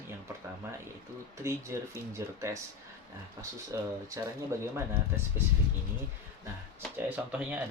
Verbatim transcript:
Yang pertama yaitu trigger finger test. Nah, kasus e, caranya bagaimana tes spesifik ini? Nah, contohnya ada